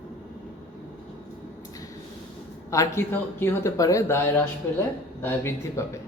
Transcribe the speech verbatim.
আর কি কি হতে পারে? দায় হ্রাস পেলে দায় বৃদ্ধি পাবে।